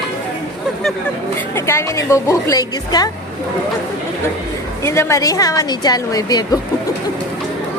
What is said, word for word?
કાવી ની બહુ ભૂખ લાગી કા ઇન્દ્ર માં રિહાવાની ચાલુ હોય ભેગું